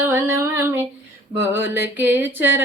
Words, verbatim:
वन में बोल के चरण